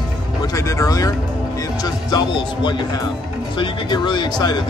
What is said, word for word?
which I did earlier, it just doubles what you have. So you could get really excited.